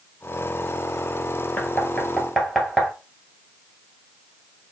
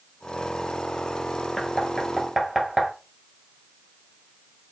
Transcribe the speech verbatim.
(no speech)